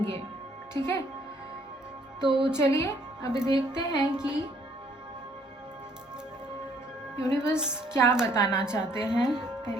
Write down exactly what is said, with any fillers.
ठीक है। तो चलिए अभी देखते हैं कि यूनिवर्स क्या बताना चाहते हैं।